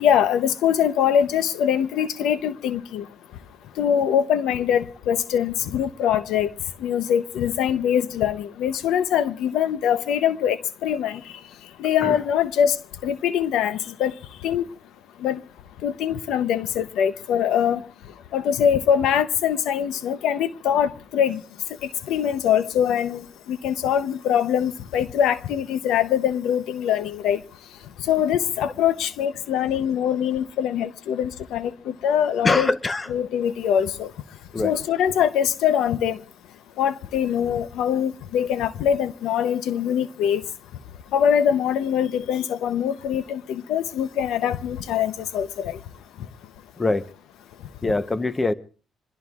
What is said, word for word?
Yeah, uh, the schools and colleges would encourage creative thinking through open-minded questions, group projects, music, design-based learning. When students are given the freedom to experiment, they are not just repeating the answers, but think, but to think from themselves, right? For uh, or to say for maths and science, no, can be taught through ex- experiments also, and we can solve the problems by through activities rather than routine learning, right? So this approach makes learning more meaningful and helps students to connect with the knowledge and creativity also. So Right. students are tested on them, what they know, how they can apply that knowledge in unique ways. However, the modern world depends upon more creative thinkers who can adapt new challenges also, right? Right. Yeah, completely agree.